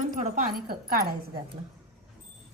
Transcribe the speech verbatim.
थोडं पाणी काढायचं त्यातलं.